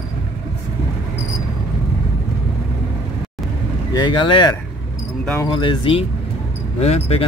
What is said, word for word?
E aí, galera, vamos dar um rolezinho, né? Pegando